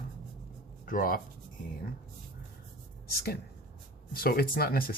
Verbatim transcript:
drop in skin. So it's not necessary.